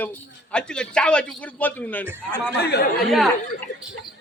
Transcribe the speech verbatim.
அச்சுக்க சாவாச்சு கூட போத்துருங்க நான்